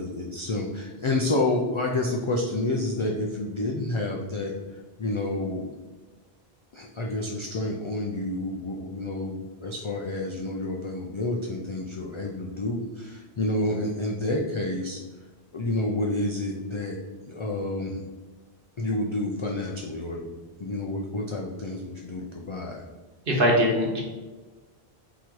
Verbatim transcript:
So, and so I guess the question is, is that if you didn't have that, you know, I guess restraint on you, you know, as far as, you know, your availability and things you're able to do, you know, in, in that case, you know, what is it that um, you would do financially, or, you know, what, what type of things would you do to provide? If I didn't